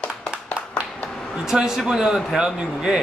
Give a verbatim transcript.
이천십오 년 대한민국에